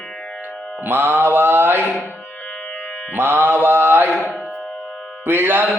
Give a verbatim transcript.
மாவாய் மாவாய் பிளந்த